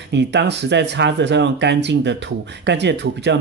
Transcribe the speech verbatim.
你当时在插的时候用干净的土，干净的土比较